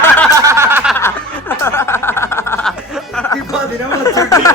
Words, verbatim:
ഇപ്പൊ അതിനെ